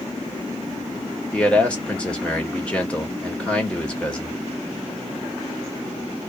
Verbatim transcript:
He had asked Princess Mary to be gentle and kind to his cousin.